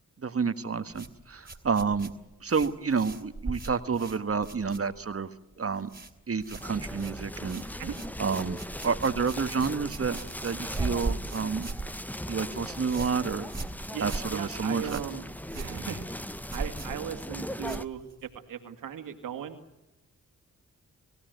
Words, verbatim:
Definitely makes a lot of sense. Um, so, you know, we, we talked a little bit about, you know, that sort of um, age of country music, and um, are, are there other genres that, that you feel um, you like to listen to a lot, or Yeah, have sort of yeah. a I similar effect? um, I I listen to if I- if I'm trying to get going,